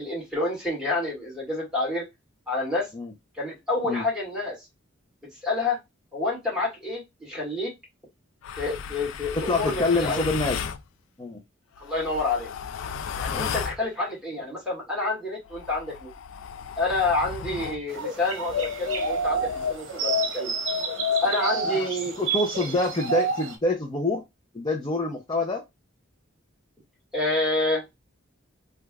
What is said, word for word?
الانفلونسنج يعني اذا جاز التعبير على الناس. م. كانت اول م. حاجه الناس بتسالها هو انت معاك ايه يخليك تطلع تتكلم قصاد الناس. م. الله ينور عليك. يعني انت تختلف عني في ايه؟ يعني مثلا انا عندي نت وانت عندك نت، انا عندي لسان واقدر اتكلم وانت عندك لسان وتقدر تتكلم، انا عندي. تقصد ده في بدايه في بدايه الظهور، في بدايه ظهور المحتوى ده؟ آه